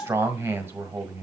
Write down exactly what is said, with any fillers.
Strong hands were holding